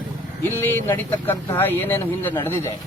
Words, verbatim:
ಇಲ್ಲಿ ನಡೀತಕ್ಕಂತಹ ಏನೇನು ಹಿಂದೆ ನಡೆದಿದೆ